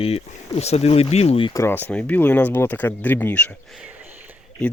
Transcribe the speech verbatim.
І садили білу і красну. І білою у нас була така дрібніша.